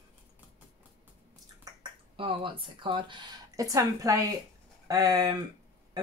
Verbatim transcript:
oh, what's it called? A template um,